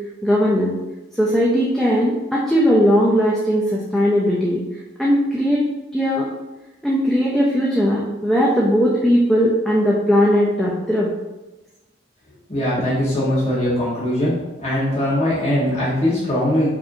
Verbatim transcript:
governance, society can achieve a long-lasting sustainability and create a and create a future where the both people and the planet uh, thrive. Yeah, thank you so much for your conclusion. And from my end, I feel strongly